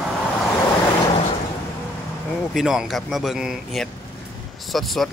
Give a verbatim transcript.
โอ้พี่น้องครับมาเบิ่งเห็ดสดๆ